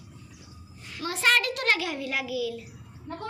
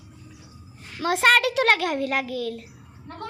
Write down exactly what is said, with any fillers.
मग साडी तुला घ्यावी लागेल.